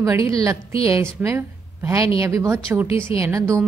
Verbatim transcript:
बड़ी लगती है, इसमें है नहीं, अभी बहुत छोटी सी है ना, दो